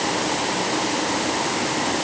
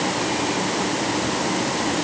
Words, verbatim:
(no speech)